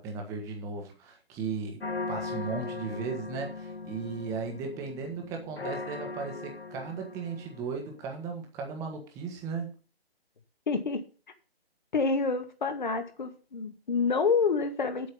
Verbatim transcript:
pena ver de novo, que passa um monte de vezes, né? E aí, dependendo do que acontece, deve aparecer cada cliente doido, cada, cada maluquice, né? Tem os fanáticos, não necessariamente